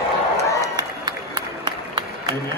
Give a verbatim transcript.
Amen.